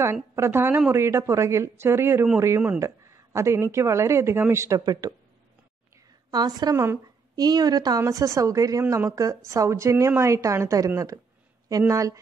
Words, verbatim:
പ്രധാന മുറിയുടെ പുറകിൽ ചെറിയൊരു മുറിയുമുണ്ട്. അതെനിക്ക് വളരെയധികം ഇഷ്ടപ്പെട്ടു. ആശ്രമം ഈ ഒരു താമസ സൗകര്യം നമുക്ക് സൗജന്യമായിട്ടാണ് തരുന്നത്. എന്നാൽ